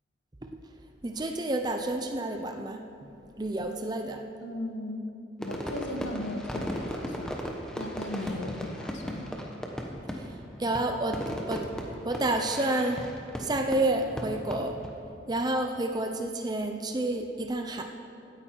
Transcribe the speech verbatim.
你最近有打算去哪里玩吗？旅游之类的？嗯，最近倒没有打算去，那你有打算？有啊，我我我打算下个月回国，然后回国之前去一趟海。